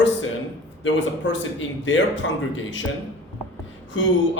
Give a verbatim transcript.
person, there was a person in their congregation who